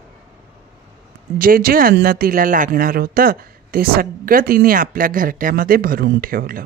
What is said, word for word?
जे जे अन्न तिला लागणार होतं ते सगळं तिने आपल्या घरट्यामध्ये भरून ठेवलं.